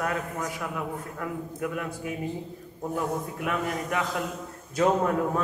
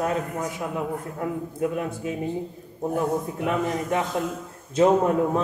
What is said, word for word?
عارف ما شاء الله هو في ام قبل امس جاي مني والله هو في كلام يعني داخل جو ماله